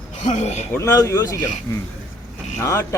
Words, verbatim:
ஒன்றாவது யோசிக்கணும். நாட்டை